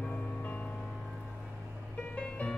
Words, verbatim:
(no speech)